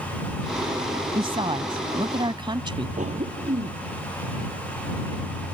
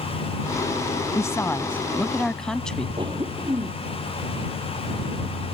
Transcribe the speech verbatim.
Besides, look at our country.